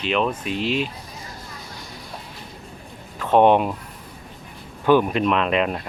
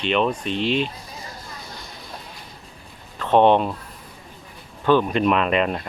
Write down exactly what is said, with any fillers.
เขียวสีทองเพิ่มขึ้นมาแล้วนะครับ